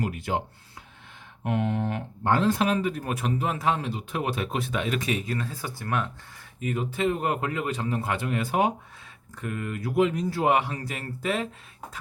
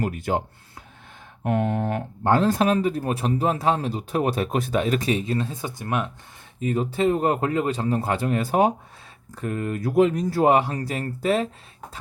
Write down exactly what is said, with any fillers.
인물이죠. 어, 많은 사람들이 뭐 전두환 다음에 노태우가 될 것이다 이렇게 얘기는 했었지만 이 노태우가 권력을 잡는 과정에서 그 유월 민주화 항쟁 때